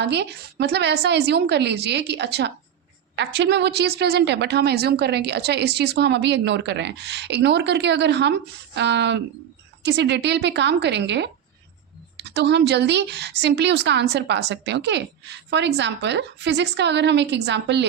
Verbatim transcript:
आगे मतलब ऐसा एज्यूम कर लीजिए कि अच्छा एक्चुअल में वो चीज़ प्रेजेंट है बट हम एज्यूम कर रहे हैं कि अच्छा इस चीज़ को हम अभी इग्नोर कर रहे हैं। इग्नोर करके अगर हम आ, किसी डिटेल पे काम करेंगे तो हम जल्दी सिंपली उसका आंसर पा सकते हैं। ओके, फॉर एग्जांपल फिज़िक्स का अगर हम एक एग्जांपल ले